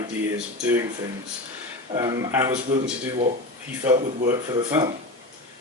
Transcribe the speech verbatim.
ideas of doing things, um, and was willing to do what he felt would work for the film.